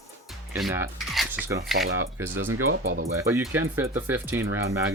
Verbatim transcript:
in that, it's just gonna fall out because it doesn't go up all the way. But you can fit the fifteen round magazine